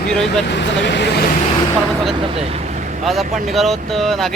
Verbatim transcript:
मी रोहित भाई तुमचं नवीन व्हिडिओमध्ये खूप फार स्वागत करते. आज आपण निघालो आहोत नागे